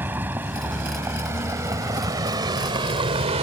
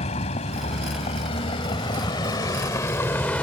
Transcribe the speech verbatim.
(no speech)